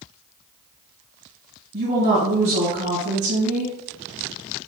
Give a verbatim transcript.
You will not lose all confidence in me?